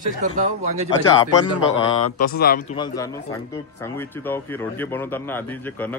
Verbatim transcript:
अच्छा, आपण तसंच आम्ही तुम्हाला जाणून सांगतो सांगू इच्छितो की रोडगे बनवताना आधी जे कणक